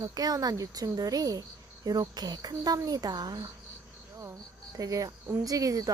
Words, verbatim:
깨어난 유충들이 이렇게 큰답니다. 되게 움직이지도